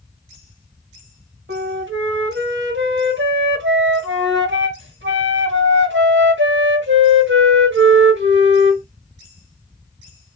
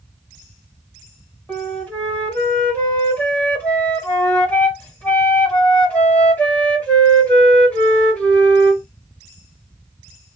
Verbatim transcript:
(no speech)